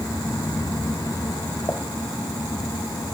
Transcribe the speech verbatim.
(no speech)